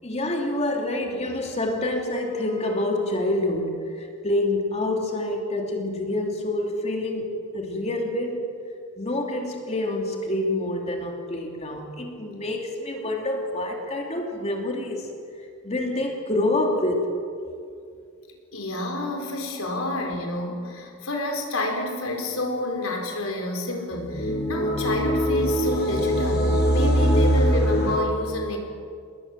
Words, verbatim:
Yeah, you are right. You know, sometimes I think about childhood, playing outside, touching real soul, feeling real wind. No kids play on screen more than on playground. It makes me wonder what kind of memories will they grow up with. Yeah, for sure, you know. For us, childhood felt so natural, you know, simple. Now, childhood feels so digital. Maybe they will remember username